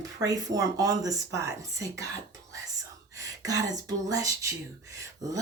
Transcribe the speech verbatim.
Pray for them on the spot and say, God bless them. God has blessed you. Love